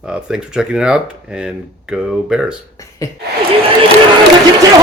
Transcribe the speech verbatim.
Uh, thanks for checking it out, and go Bears.